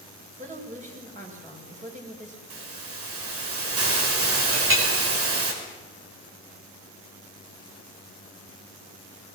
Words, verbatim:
Little Lucian Armstrong is living with his...